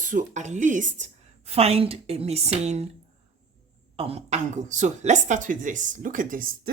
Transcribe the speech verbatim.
to at least find a missing um, angle. So let's start with this. Look at this. This